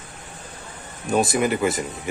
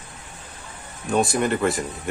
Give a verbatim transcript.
Non si vede questo.